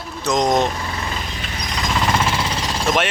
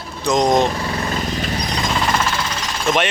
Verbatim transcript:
তো তো ভাই